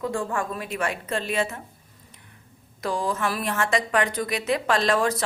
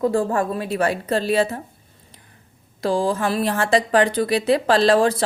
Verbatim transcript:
को दो भागों में डिवाइड कर लिया था। तो हम यहाँ तक पढ़ चुके थे पल्लव और